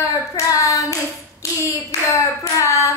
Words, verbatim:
Your promise, keep your promise.